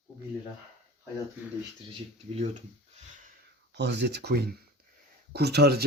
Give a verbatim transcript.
Bu bir lira hayatımı değiştirecekti, biliyordum. Hazreti Coin kurtarıcı.